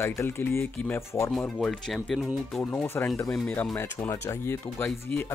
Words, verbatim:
Title के लिए कि मैं फॉर्मर वर्ल्ड चैंपियन हूँ, तो नो सरेंडर में मेरा मैच होना चाहिए। तो गाइज ये